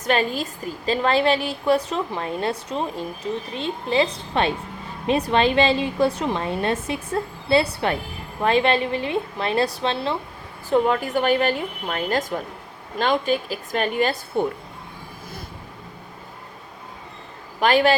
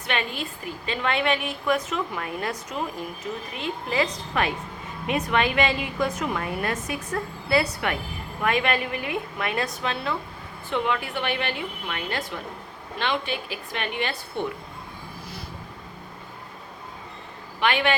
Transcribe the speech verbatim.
value is three. Then y value equals to minus two into three plus five. Means y value equals to minus six plus five. Y value will be minus one now. So what is the y value? Minus one. Now take x value as four. Y value